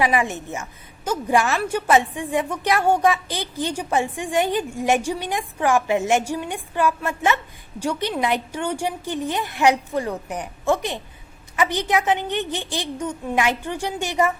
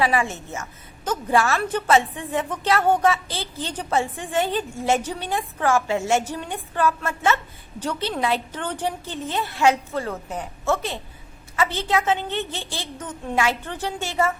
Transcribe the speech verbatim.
खाना ले लिया, तो ग्राम जो पल्सेस है वो क्या होगा, एक ये जो पल्सेस है ये लेग्यूमिनस क्रॉप है। लेग्यूमिनस क्रॉप मतलब जो कि नाइट्रोजन के लिए हेल्पफुल होते हैं। ओके, अब ये क्या करेंगे, ये एक नाइट्रोजन देगा,